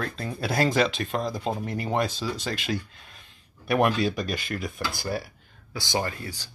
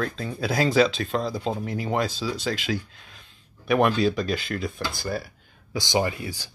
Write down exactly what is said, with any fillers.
It hangs out too far at the bottom anyway, so it's actually, that won't be a big issue to fix that. This side here is